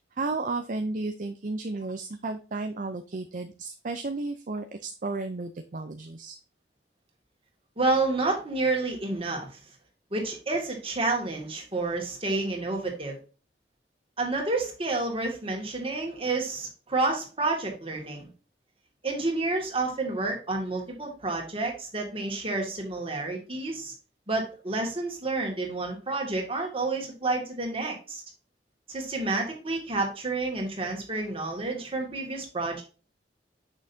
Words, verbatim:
How often do you think engineers have time allocated, especially for exploring new technologies? Well, not nearly enough, which is a challenge for staying innovative. Another skill worth mentioning is cross project learning. Engineers often work on multiple projects that may share similarities, but lessons learned in one project aren't always applied to the next. Systematically capturing and transferring knowledge from previous projects